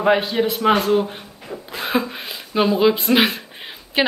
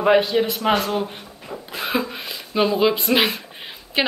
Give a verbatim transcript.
weil ich jedes Mal so nur am Rülpsen bin. Genau.